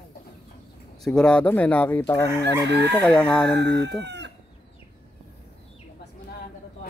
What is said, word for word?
Sigurado may nakita kang ano dito, kaya nga nandito.